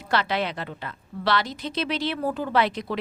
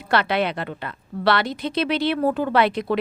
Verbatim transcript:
কাটায় এগারোটা। বাড়ি থেকে বেরিয়ে মোটর বাইকে করে